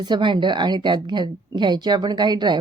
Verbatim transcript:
असं भांडं आणि त्यात घ्या घ्यायचे आपण काही ड्राय